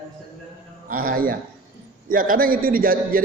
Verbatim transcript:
Ah ya. Ya kadang itu dijadi